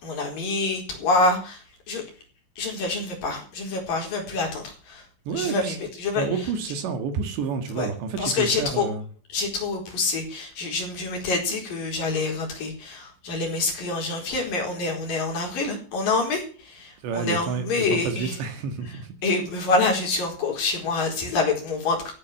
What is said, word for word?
mon ami, toi, je, je ne vais, je ne vais pas, je ne vais pas, je ne vais plus attendre. Ouais, je vais m'y mettre. Je vais... On repousse, c'est ça, on repousse souvent, tu vois. Ouais, alors qu'en fait, parce que j'ai trop, euh... j'ai trop repoussé. Je, je, je m'étais dit que j'allais rentrer, j'allais m'inscrire en janvier, mais on est, on est en avril, on est en mai. Ouais, on est en mai et, et me voilà, je suis encore chez moi assise avec mon ventre